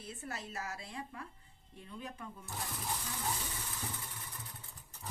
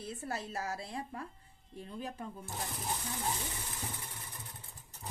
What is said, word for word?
ਇਹ ਸਿਲਾਈ ਲਾ ਰਹੇ ਆ ਆਪਾਂ ਇਹਨੂੰ ਵੀ ਆਪਾਂ ਗੁੰਮ ਕਰਕੇ ਦਿਖਾਵਾਂਗੇ।